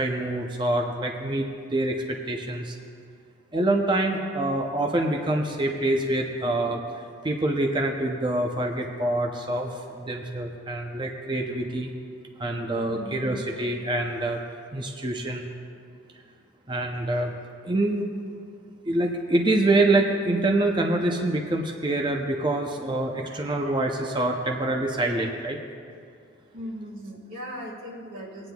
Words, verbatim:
moods or like meet their expectations. Alone time uh, often becomes a place where uh, people reconnect with the forget parts of themselves and like creativity and uh, curiosity and uh, institution and uh, in like it is where like internal conversation becomes clearer because uh, external voices are temporarily silent, right? Mm-hmm. Yeah, I think that is